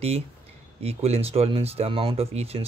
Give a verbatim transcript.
T, equal installments, the amount of each installment